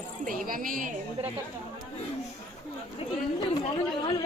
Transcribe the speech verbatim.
ദൈവമേ എന്തൊക്കെ